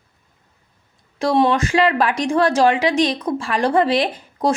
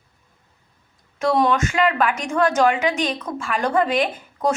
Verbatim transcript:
তো মশলার বাটি ধোয়া জলটা দিয়ে খুব ভালোভাবে